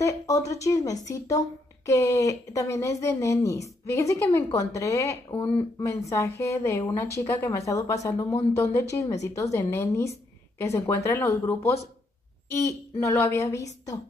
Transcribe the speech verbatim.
Este otro chismecito que también es de nenis. Fíjense que me encontré un mensaje de una chica que me ha estado pasando un montón de chismecitos de nenis que se encuentran en los grupos y no lo había visto.